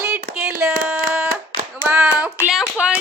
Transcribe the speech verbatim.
केलं. Wow, clap for